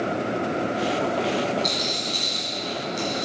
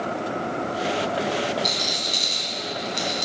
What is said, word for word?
(no speech)